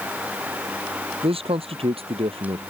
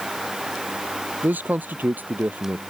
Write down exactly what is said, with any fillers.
This constitutes the definite.